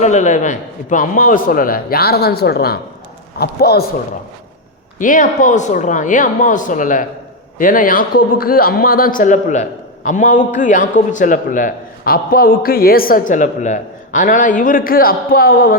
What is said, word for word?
சொல்லலை. இவன் இப்போ அம்மாவை சொல்லலை, யாரை தான் சொல்கிறான்? அப்பாவை சொல்கிறான். ஏன் அப்பாவை சொல்கிறான், ஏன் அம்மாவை சொல்லலை? ஏன்னா யாக்கோபுக்கு அம்மா தான் செல்லப்பிள்ளை, அம்மாவுக்கு யாக்கோபு செல்லப்பிள்ளை, அப்பாவுக்கு ஏசா செல்லப்பிள்ளை. அதனால் இவருக்கு அப்பாவை